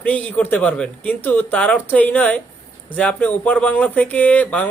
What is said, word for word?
আপনি ই করতে পারবেন। কিন্তু তার অর্থ এই নয় যে আপনি ওপার বাংলা থেকে বাংলা